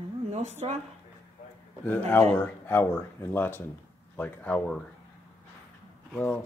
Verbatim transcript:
Nostra? Uh, hour, hour in Latin, like hour. Well.